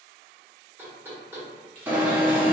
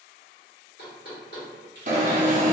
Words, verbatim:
(no speech)